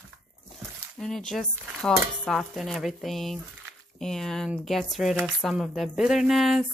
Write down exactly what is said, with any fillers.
And it just helps soften everything and gets rid of some of the bitterness